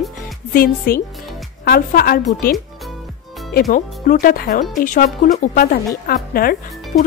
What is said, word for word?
ginseng, alpha arbutin এবং glutathione এই সবগুলো উপাদানই আপনার